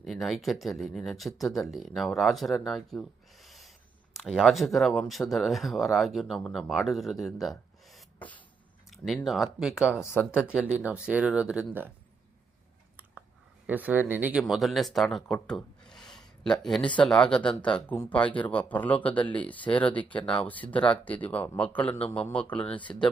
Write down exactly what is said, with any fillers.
ನಿನ್ನ ಐಕ್ಯತೆಯಲ್ಲಿ, ನಿನ್ನ ಚಿತ್ತದಲ್ಲಿ ನಾವು ರಾಜರನ್ನಾಗಿಯೂ ಯಾಜಕರ ವಂಶದವರಾಗಿಯೂ ನಮ್ಮನ್ನು ಮಾಡಿರೋದ್ರಿಂದ, ನಿನ್ನ ಆತ್ಮಿಕ ಸಂತತಿಯಲ್ಲಿ ನಾವು ಸೇರಿರೋದ್ರಿಂದ ಯೇಸುವೆ ನಿನಗೆ ಮೊದಲನೇ ಸ್ಥಾನ ಕೊಟ್ಟು ಲ ಎನಿಸಲಾಗದಂಥ ಗುಂಪಾಗಿರುವ ಪರಲೋಕದಲ್ಲಿ ಸೇರೋದಕ್ಕೆ ನಾವು ಸಿದ್ಧರಾಗ್ತಿದ್ದೀವ. ಮಕ್ಕಳನ್ನು ಮೊಮ್ಮಕ್ಕಳನ್ನು ಸಿದ್ಧ